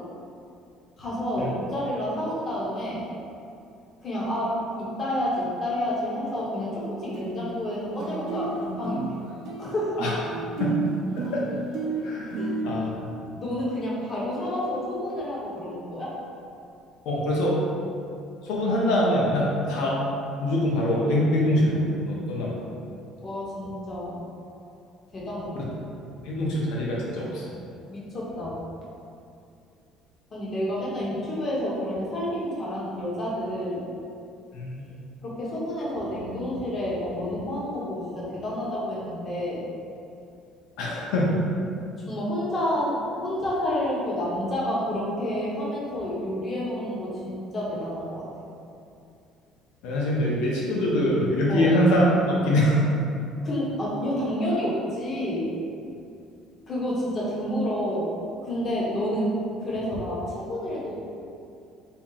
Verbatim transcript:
가서 음. 모짜렐라 사온 다음에 그냥 '아 이따 해야지, 이따 해야지.' 해서 그냥 쪼끔씩 냉장고에서 꺼내 먹다 곰팡이 돼. 아. 너는 그냥 바로 사 와서 소분을 하고 그러는 거야? 어 그래서 소분한 다음에 그냥 다 무조건 바로 냉 냉동실에 넣 넣는단 말이야. 와 진짜 그래 대단하다. 냉동실 자리가 진짜 없어. 미쳤다. 아니 내가 맨날 유튜브에서 그런 살림 잘하는 여자들 음. 그렇게 소분해서 냉동실에 막 넣어 놓고 하는 거 보고 진짜 대단하다고 했는데 정말 혼자 혼자 살고 남자가 그렇게 하면서 요리해 먹는 거 진짜 대단한 것 같아. 아 사실 내 내 친구들도 이렇게 어. 하는 사람 없긴 해. 근 아 야 당연히 없지. 그거 진짜 드물어. 근데 너는 그래서 막 소분을